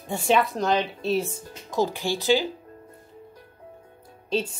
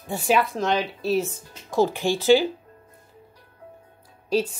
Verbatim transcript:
The south node is called Ketu. It's